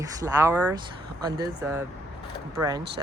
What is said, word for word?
flowers under the branch